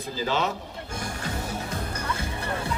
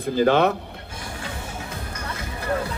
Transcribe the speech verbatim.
있습니다.